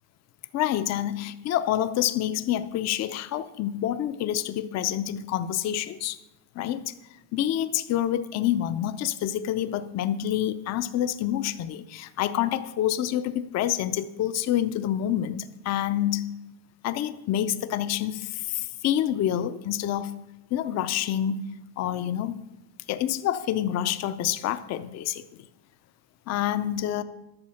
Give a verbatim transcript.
Right, and you know, all of this makes me appreciate how important it is to be present in conversations, right? Be it you're with anyone, not just physically, but mentally as well as emotionally. Eye contact forces you to be present, it pulls you into the moment, and I think it makes the connection feel real instead of, you know, rushing or, you know, yeah, instead of feeling rushed or distracted, basically. And uh,